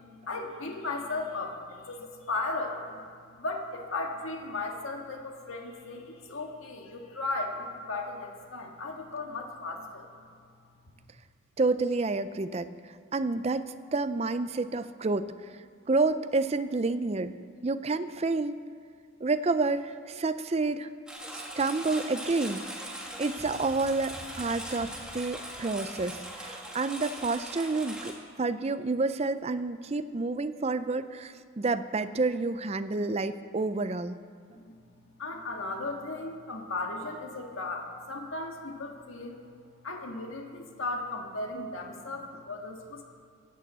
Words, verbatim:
I beat myself up. It's a spiral. But if I treat myself like a friend saying, it's okay, you tried, do better next time, I recover much faster. Totally, I agree that. And that's the mindset of growth. Growth isn't linear. You can fail, recover, succeed, stumble again. It's all part of the process. And the faster you g- forgive yourself and keep moving forward, the better you handle life overall. And another thing, comparison is a trap. Sometimes people fail and immediately start comparing themselves to others who